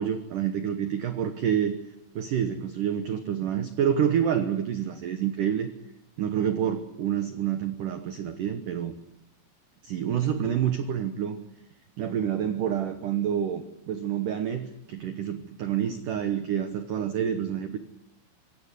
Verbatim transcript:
a la gente que lo critica porque, pues sí, se construyen mucho los personajes, pero creo que igual, lo que tú dices, la serie es increíble, no creo que por una, una temporada pues se la tiren, pero sí, uno se sorprende mucho, por ejemplo, en la primera temporada cuando pues uno ve a Ned, que cree que es el protagonista, el que va a hacer toda la serie, el personaje